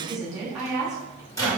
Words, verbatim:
Isn't it? I asked. Yes,